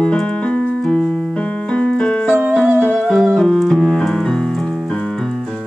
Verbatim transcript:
(no speech)